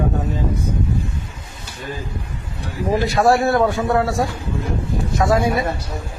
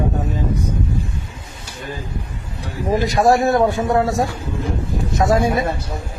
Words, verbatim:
বলি সাদা নিলে বড় সুন্দর হয় না স্যার? সাদা নিলে